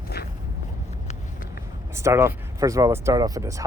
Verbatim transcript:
Start off, first of all, let's start off with this